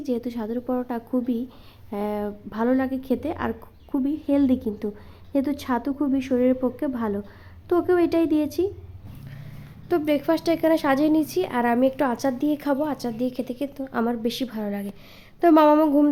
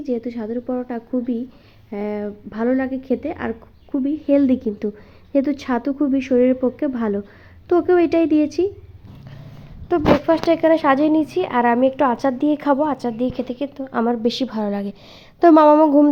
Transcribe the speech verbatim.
যেহেতু সাদুর পরোটা খুবই ভালো লাগে খেতে আর খুবই হেলদি, কিন্তু যেহেতু ছাতু খুবই শরীরের পক্ষে ভালো, তো ওকেও এটাই দিয়েছি। তো ব্রেকফাস্টটা এখানে সাজিয়ে নিয়েছি আর আমি একটু আচার দিয়ে খাবো, আচার দিয়ে খেতে কিন্তু আমার বেশি ভালো লাগে। তো মামামা ঘুম